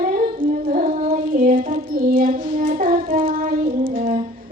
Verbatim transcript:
ตะเกียบตะกาย